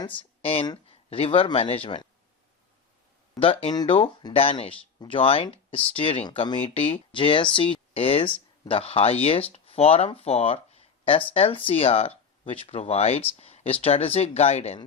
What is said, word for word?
in river management. The Indo-Danish Joint Steering Committee J S C is the highest forum for S L C R, which provides strategic guidance